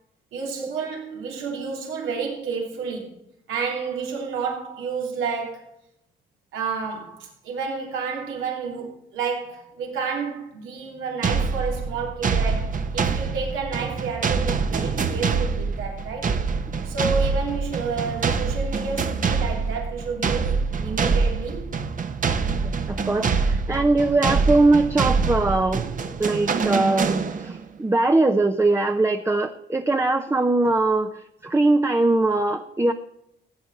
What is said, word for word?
useful we should useful very carefully, and we should not use like um, even we can't even you like we can't give a knife for a small kid. Like if you take a knife, you have to be very careful with that, right? So even we should uh, the social media should be like that. We should use limitedly. Of course, and you have so much of uh, like uh, barriers also. You have like uh, you can have some uh, screen time. Uh, you